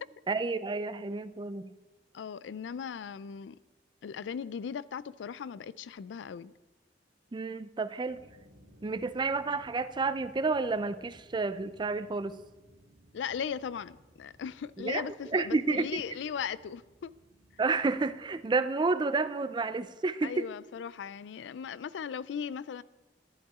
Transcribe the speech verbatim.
ايوه ايوه حلوين خالص. اه انما أم، الاغاني الجديده بتاعته بصراحه ما بقتش احبها قوي. امم طب حلو. بتسمعي مثلا حاجات شعبي وكده ولا مالكيش في الشعبي خالص؟ لا ليا طبعا. ليا بس بجد. بس ليه ليه وقته. ده بمود وده بمود معلش. ايوه بصراحه يعني م- مثلا لو في مثلا